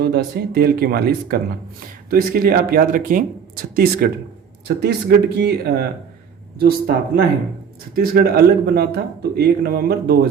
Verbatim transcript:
चौदह से तेल की मालिश करना। तो इसके लिए आप याद रखें छत्तीसगढ़ छत्तीसगढ़ की जो स्थापना है, छत्तीसगढ़ अलग बना था तो एक नवंबर दो